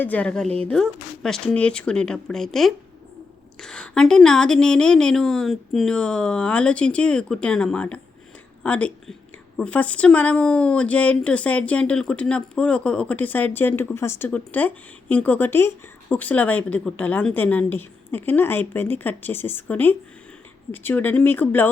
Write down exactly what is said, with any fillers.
జరగలేదు ఫస్ట్ నేర్చుకునేటప్పుడు అయితే. అంటే నాది నేనే నేను ఆలోచించి కుట్టాను అన్నమాట. అది ఫస్ట్ మనము జాయింట్ సైడ్ జాయింట్లు కుట్టినప్పుడు ఒక ఒకటి సైడ్ జాయింట్కు ఫస్ట్ కుట్టే ఇంకొకటి ఉక్సుల వైపుది కుట్టాలి, అంతేనండి. ఓకేనా, అయిపోయింది. కట్ చేసేసుకొని చూడండి. మీకు బ్లౌజ్